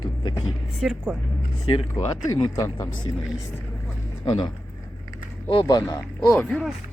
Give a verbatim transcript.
Тут такі. Сірко. Сірко, а той мутант там сіно їсть. Оно. Оба-на. О, Віра